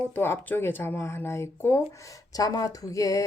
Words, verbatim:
또 앞쪽에 자마 하나 있고 자마 두 개